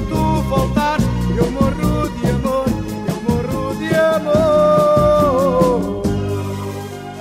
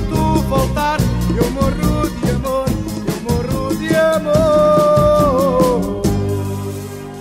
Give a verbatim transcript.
tu faltar, eu morro de amor, eu morro de amor.